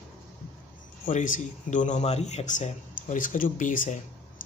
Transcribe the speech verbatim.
और ए सी दोनों हमारी एक्स है, और इसका जो बेस है